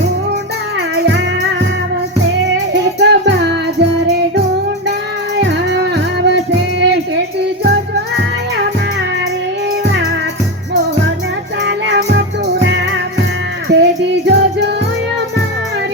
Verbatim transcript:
Baby,